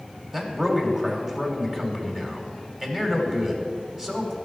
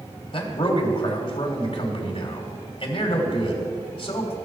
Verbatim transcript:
That Rogan crowd's running the company now, and they're no good. So